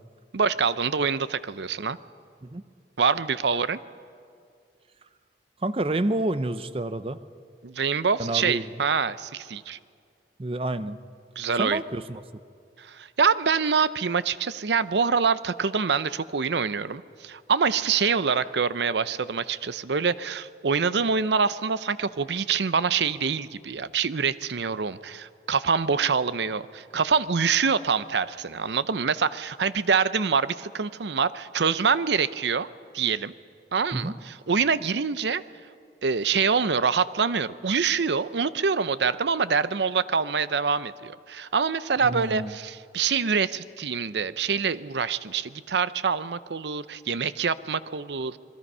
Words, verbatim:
Boş kaldığında oyunda takılıyorsun ha. Hı hı. Var mı bir favorin? Kanka Rainbow oynuyoruz işte arada. Rainbow yani şey, abi... ha Six Siege. Ee, aynen. Güzel Sen oyun. Sen ne yapıyorsun asıl? Ya ben ne yapayım açıkçası, yani bu aralar takıldım, ben de çok oyun oynuyorum. Ama işte şey olarak görmeye başladım açıkçası. Böyle oynadığım oyunlar aslında sanki hobi için bana şey değil gibi ya. Bir şey üretmiyorum. Kafam boşalmıyor. Kafam uyuşuyor tam tersine, anladın mı? Mesela hani bir derdim var, bir sıkıntım var. Çözmem gerekiyor diyelim. Tamam mı? Oyuna girince e, şey olmuyor, rahatlamıyorum. Uyuşuyor, unutuyorum o derdim ama derdim orada kalmaya devam ediyor. Ama mesela böyle bir şey ürettiğimde, bir şeyle uğraştım, işte gitar çalmak olur, yemek yapmak olur,